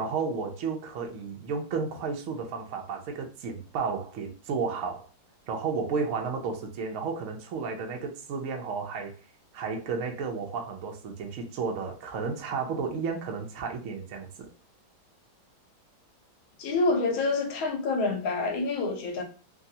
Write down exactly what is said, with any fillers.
然后我就可以用更快速的方法把这个简报给做好，然后我不会花那么多时间，然后可能出来的那个质量哦，还还跟那个我花很多时间去做的可能差不多一样，可能差一点这样子。其实我觉得这个是看个人吧，因为我觉得